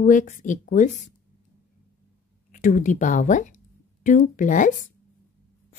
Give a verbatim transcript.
two x equals two to the power two plus